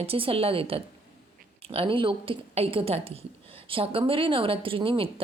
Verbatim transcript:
चे सल्ला देतात आणि लोक ते ऐकतातही. शाकंभरी नवरात्रीनिमित्त